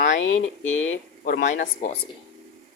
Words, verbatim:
Sign ए और minus cos A.